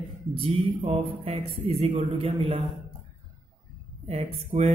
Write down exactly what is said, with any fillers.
ji of x is equal to क्या मिला, x square